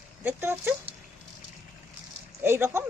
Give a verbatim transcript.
দেখতে পাচ্ছ এই রকম